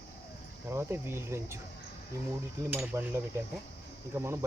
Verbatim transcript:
తర్వాత వీల్ రెంచు, ఈ మూడింటిని మన బండిలో పెట్టాక ఇంకా మనం